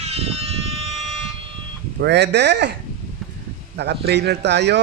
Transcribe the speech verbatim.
Pwede? Naka-trainer tayo.